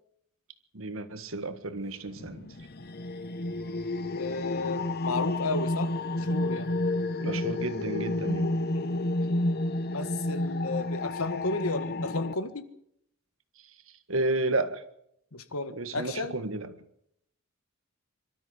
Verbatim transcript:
بيمثل أكتر من عشرين سنة. آه، معروف قوي صح؟ مشهور يعني. مشهور جدا جدا. مثل آه، بأفلام كوميدي ولا أفلام كوميدي؟ إيه لا مش كوميدي، بيصنفش أكشن؟ كوميدي لا.